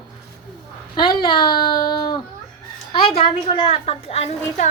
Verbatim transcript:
Hello! Ay, dami ko na pag ano dito.